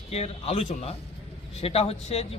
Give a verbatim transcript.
আজকের আলোচনা সেটা হচ্ছে যে